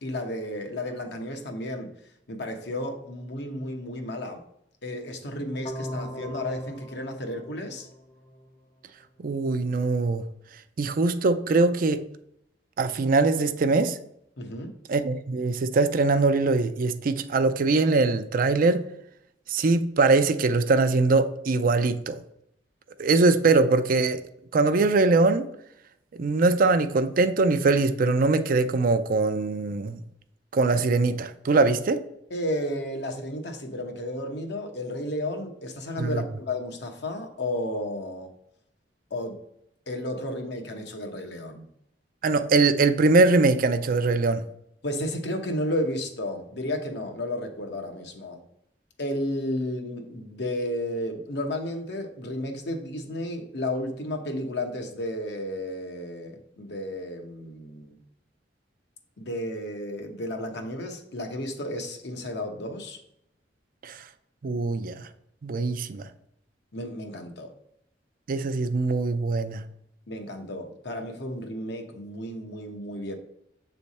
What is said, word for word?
Y la de, la de Blancanieves también me pareció muy, muy, muy mala. Eh, estos remakes que están haciendo ahora dicen que quieren hacer Hércules. Uy, no. Y justo creo que a finales de este mes Ujú. eh, eh, se está estrenando Lilo y, y Stitch. A lo que vi en el tráiler, sí parece que lo están haciendo igualito. Eso espero, porque cuando vi el Rey León no estaba ni contento ni feliz, pero no me quedé como con, con la Sirenita. ¿Tú la viste? Eh, La Sirenita sí, pero me quedé dormido. El Rey León, ¿estás hablando de la Mm. película de Mustafa o, o el otro remake que han hecho del Rey León? Ah, no, el, el primer remake que han hecho de Rey León. Pues ese creo que no lo he visto. Diría que no, no lo recuerdo ahora mismo. El de... Normalmente, remakes de Disney, la última película antes de... de... de, de la Blancanieves, la que he visto es Inside Out dos. Uy, ya, buenísima. Me, me encantó. Esa sí es muy buena. Me encantó. Para mí fue un remake muy, muy, muy bien.